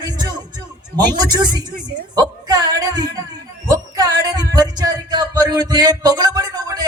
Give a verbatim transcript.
మమ్ము చూసి ఒక్క ఆడది ఒక్క ఆడది పరిచారిక పరుగుతే పొగలబడిన